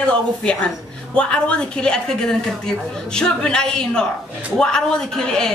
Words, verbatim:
ugu fiican waa carwada kali aad ka gadan kartid shopping ay nooc waa carwada kali